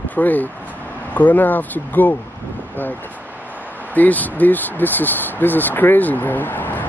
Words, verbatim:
pray. Corona have to go. Like this, this, this is this is crazy, man.